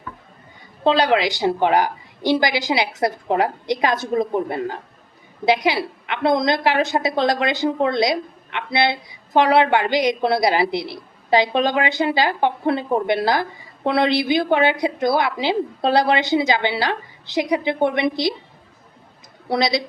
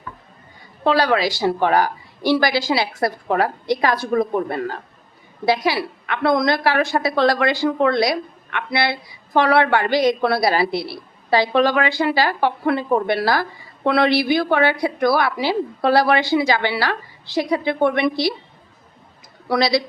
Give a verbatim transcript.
Collaboration করা, invitation accept করা, এই কাজগুলো করবেন না। দেখেন, আপনার অন্য কারোর সাথে কোলাবোরেশন করলে আপনার ফলোয়ার বাড়বে এর কোনো গ্যারান্টি নেই। তাই কোলাবোরেশনটা কখনো করবেন না। কোনো রিভিউ করার ক্ষেত্রেও আপনি কোলাবোরেশনে যাবেন না। সেক্ষেত্রে করবেন কি, ওনাদের